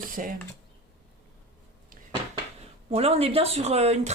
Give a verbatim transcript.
C'est... Bon, là, on est bien sur euh, une